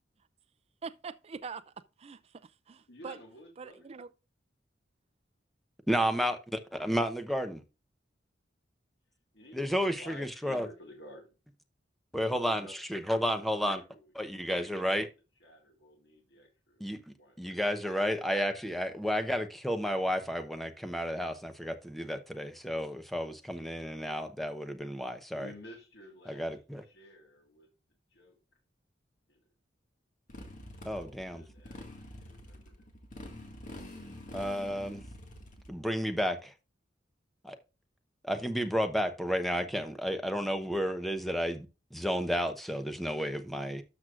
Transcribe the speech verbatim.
Yeah. But, but, you know, No, I'm out. The, I'm out in the garden. There's always freaking squirrels. Wait, hold on, shoot, hold on, hold on. But you guys are right. You you guys are right. I actually, I well, I got to kill my Wi-Fi when I come out of the house, and I forgot to do that today. So if I was coming in and out, that would have been why. Sorry. I got to. Oh, damn. Um, bring me back. I I can be brought back, but right now I can't. I I don't know where it is that I zoned out, so there's no way of my